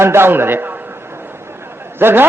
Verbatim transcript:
တောင်းတယ်စကား